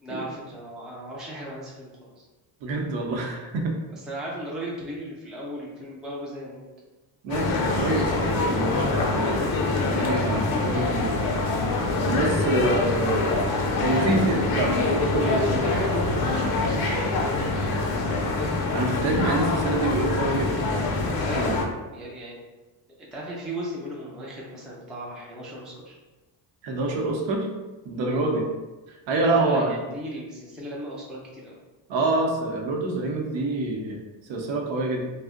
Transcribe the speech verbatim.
ده على فكرة أنا ما أعرفش أي حاجة عن الفيلم خالص. بجد والله. بس أنا عارف إن الراجل الكبير اللي في الأول الفيلم بقى هو زي يموت. ممكن شوية بس يعني أنت عارف إن في جزء منهم واخد مثلا بتاع حداشر أوسكار. حداشر اوسكار الدرجه دي؟ ايوه لا اه هو. يعني دي السلسلة لما أوسكارات كتير أوي. اه لورد اوف ذا رينجز دي سلسله قويه جدا.